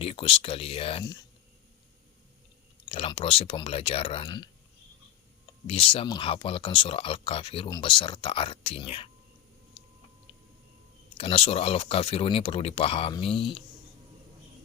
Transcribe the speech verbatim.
Adik-adikku sekalian, dalam proses pembelajaran, bisa menghafalkan surah Al-Kafirun beserta artinya. Karena surah Al-Kafirun ini perlu dipahami